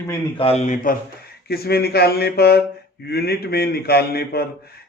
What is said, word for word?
में निकालने पर, किस में निकालने पर, यूनिट में निकालने पर।